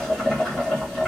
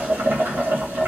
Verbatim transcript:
(no speech)